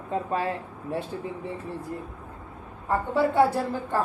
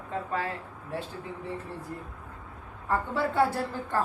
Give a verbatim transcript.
कर पाए। नेक्स्ट दिन देख लीजिए, अकबर का जन्म कहाँ